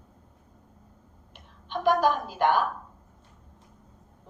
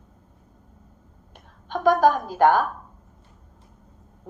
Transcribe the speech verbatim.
한 번 더 합니다.